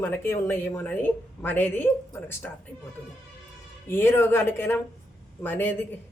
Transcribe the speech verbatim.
మనకే ఉన్నాయేమోనని మనేది మనకు స్టార్ట్ అయిపోతుంది. ఏ రోగానికైనా మనేది